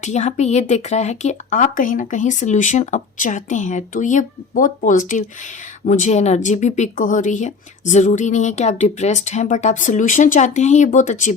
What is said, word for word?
यहाँ पे ये दिख रहा है कि आप कहीं ना कहीं सोल्यूशन अब चाहते हैं, तो ये बहुत पॉजिटिव मुझे एनर्जी भी पिक हो रही है। ज़रूरी नहीं है कि आप डिप्रेस्ड हैं, बट आप सोल्यूशन चाहते हैं, ये बहुत अच्छी